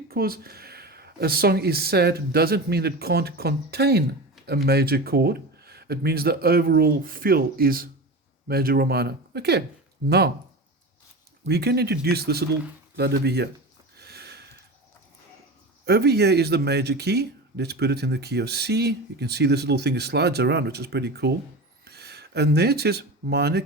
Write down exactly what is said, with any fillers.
Because a song is sad doesn't mean it can't contain a major chord. It means the overall feel is major or minor. Okay, now we can introduce this little lad over here. Over here is the major key. Let's put it in the key of C. You can see this little thing slides around, which is pretty cool. And then it says minor